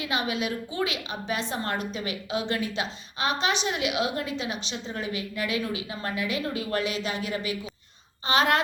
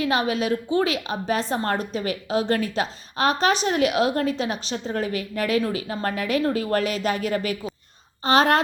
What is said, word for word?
ನಾವೆಲ್ಲರೂ ಕೂಡಿ ಅಭ್ಯಾಸ ಮಾಡುತ್ತೇವೆ. ಅಗಣಿತ ಆಕಾಶದಲ್ಲಿ ಅಗಣಿತ ನಕ್ಷತ್ರಗಳಿವೆ. ನಡೆನುಡಿ ನಮ್ಮ ನಡೆನುಡಿ ಒಳ್ಳೆಯದಾಗಿರಬೇಕು. ಆರಾಧ